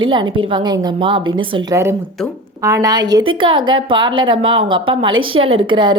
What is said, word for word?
வெளியில் அனுப்பிடுவாங்க எங்கள் அம்மா அப்படின்னு சொல்கிறாரு முத்து. ஆனால் எதுக்காக பார்லர் அம்மா அவங்க அப்பா மலேசியாவில் இருக்கிறாரு